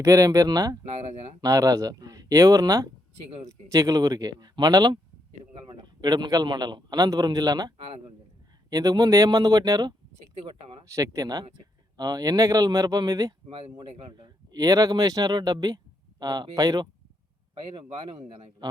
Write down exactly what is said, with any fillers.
పేరు ఏం పేరునా? నాగరాజ. ఏ ఊరునా? చీకులగురికి. మండలం? ఇడుపునకల్ మండలం, అనంతపురం జిల్లానా? ఇంతకుముందు ఏం మందు కొట్టినారు? శక్తినా? ఎన్ని ఎకరాలు మిరప మీది? ఏ రకం వేసినారు? డబ్బి పైరు?